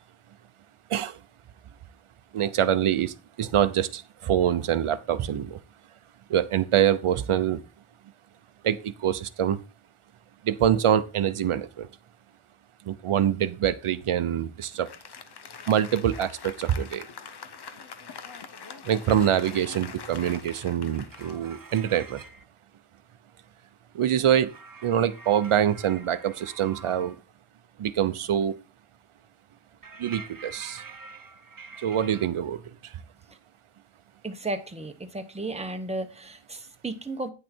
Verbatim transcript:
Like suddenly it's, it's not just phones and laptops anymore. Your entire personal tech ecosystem depends on energy management. Like one dead battery can disrupt multiple aspects of your day, like from navigation to communication to entertainment. Which is why you know, like power banks and backup systems have become so ubiquitous. So, what do you think about it? Exactly, exactly. And uh, speaking of